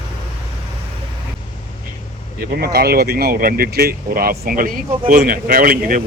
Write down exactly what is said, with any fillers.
எப்பவுமே காலையில் பார்த்தீங்கன்னா ஒரு ரெண்டு இட்லி ஒரு ஆஃப் பொங்கல் போதுங்க ட்ராவலிங் இதே